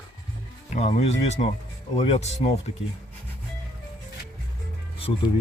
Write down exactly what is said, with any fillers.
А, ну і звісно, ловець снов такий. Суто